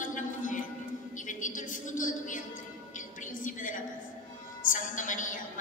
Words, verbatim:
la mujer, y bendito el fruto de tu vientre, el príncipe de la paz. Santa María,